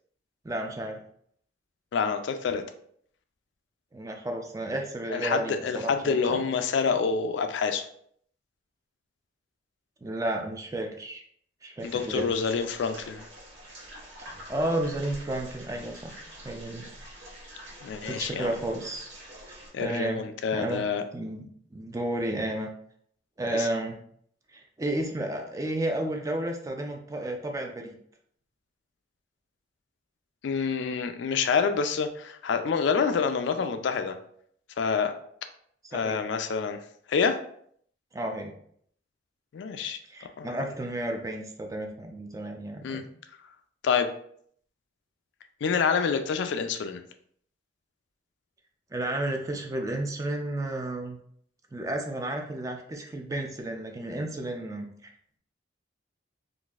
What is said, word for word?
لا مش عارف. لا انا قلت لك ثلاثة. لا خلاص احسب الحد الحد اللي هم سرقوا ابحاثه. لا مش فاكر مش فاكر دكتور روزالين فرانكلين. اه روزالين فرانكلين ايوه صح. مش فاكرها خالص. الريمونتادا. دوري انا. ايه اسم ايه هي اول دولة استخدمت طابع البريد؟ مش عارف بس غالبا هتبقى المملكة المتحدة. ف آه مثلا هي اه هي ماشي من ألف وثمانمائة وأربعين استخدمتها من زمان يعني. مم. طيب مين العالم اللي اكتشف الانسولين؟ العالم اللي اكتشف الانسولين آه... للاسف انا عارف اللي اكتشف البنسلين لكن الانسولين